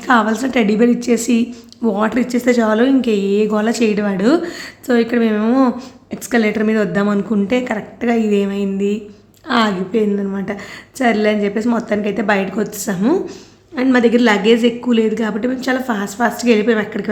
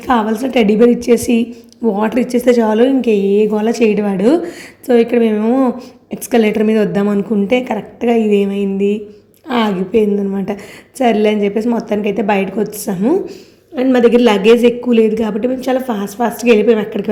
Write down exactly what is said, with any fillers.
కావాల్సిన teddy bear ఇచ్చేసి water ఇచ్చేస్తే చాలు, ఇంకే ఏ గోళ చేయడు వాడు. సో ఇక్కడ మేమేమో ఎక్స్కలేటర్ మీద వద్దాం అనుకుంటే కరెక్ట్గా ఇదేమైంది, ఆగిపోయిందనమాట. సర్లే అని చెప్పేసి మొత్తానికి అయితే బయటకు వచ్చేసాము. అండ్ మా దగ్గర లగేజ్ ఎక్కువ లేదు కాబట్టి మేము చాలా ఫాస్ట్ ఫాస్ట్గా వెళ్ళిపోయాము ఎక్కడికి